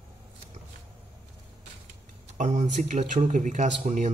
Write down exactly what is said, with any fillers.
आनुवंशिक लक्षणों के विकास को नियंत्रित